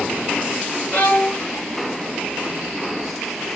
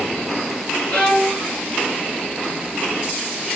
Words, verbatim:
(no speech)